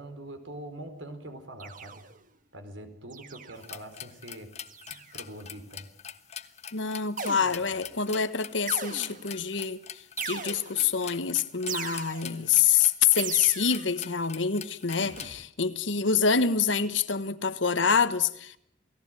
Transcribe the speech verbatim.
eu tô montando o que eu vou falar, sabe? Pra dizer tudo o que eu quero falar sem ser troglodita. Não, claro, é. Quando é pra ter esses tipos de, de discussões mais sensíveis realmente, né? Em que os ânimos ainda estão muito aflorados,